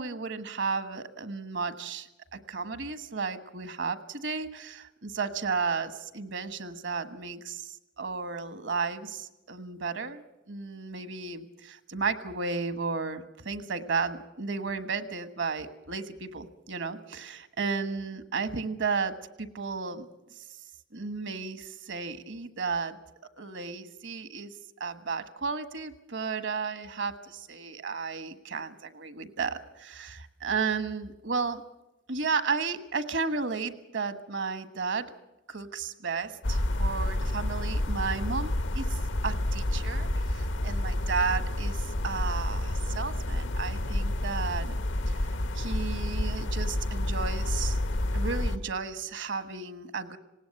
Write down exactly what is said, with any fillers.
we wouldn't have um, much comedies like we have today, such as inventions that makes our lives um, better. Mm, maybe the microwave or things like that. They were invented by lazy people, you know. And I think that people s- may say that lazy is a bad quality, but I have to say I can't agree with that. And well, yeah, I I can relate that my dad cooks best for the family. My mom is a teacher and my dad is a salesman. I think that he just enjoys really enjoys having a good